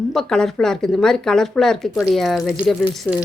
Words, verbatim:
ரொம்ப கலர்ஃபுல்லாக இருக்குது. இந்த மாதிரி கலர்ஃபுல்லாக இருக்கக்கூடிய வெஜிடபிள்ஸு